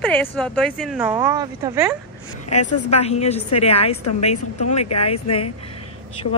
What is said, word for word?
preços, ó, dois reais e nove centavos, tá vendo? Essas barrinhas de cereais também são tão legais, né? Deixa eu